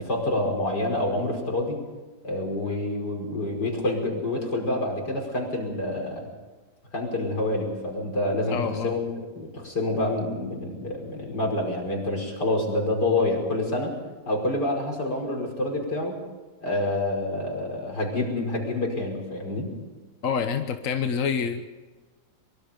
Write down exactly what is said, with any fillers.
فتره معينه او عمر افتراضي، آه، و- و- ويدخل ويدخل بقى بعد كده في خانه ال- في خانه الهوالي. فانت لازم اه اه تخصمه تخصمه بقى من من ال- من المبلغ. يعني انت مش خلاص، ده ده ضايع كل سنه او كل بقى على حسب العمر الافتراضي بتاعه. آه، هتجيب هتجيب مكانه، فاهمني؟ اه يعني انت بتعمل زي